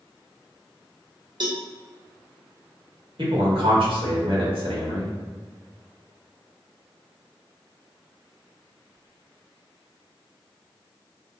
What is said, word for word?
People unconsciously admit it, said Amory.